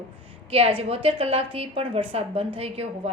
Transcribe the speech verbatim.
કે આજે બોતેર કલાકથી પણ વરસાદ બંધ થઈ ગયો હોવા